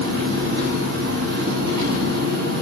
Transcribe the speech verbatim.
(no speech)